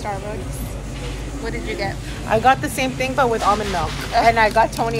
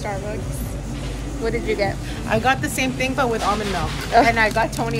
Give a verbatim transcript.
Starbucks. What did you get? I got the same thing, but with almond milk. Oh. And I got Tony